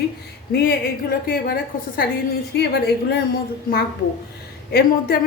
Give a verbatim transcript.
নিয়ে এগুলোকে এবারে খোসা ছাড়িয়ে নিয়েছি। এবার এগুলোর মধ্যে মাখবো। এর মধ্যে আমি